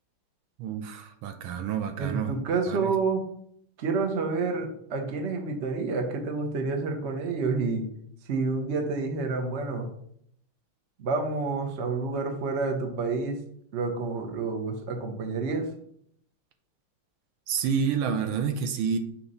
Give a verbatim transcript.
Uf, bacano, En tu bacano. Vale. caso, quiero saber a quiénes invitarías, qué te gustaría hacer con ellos y si un día te dijeran, bueno, vamos a un lugar fuera de tu país, ¿lo, aco- los acompañarías? Sí, la verdad es que sí.